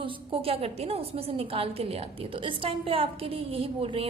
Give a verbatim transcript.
उसको क्या करती है ना, उसमें से निकाल के ले आती है। तो इस टाइम पे आपके लिए यही बोल रही है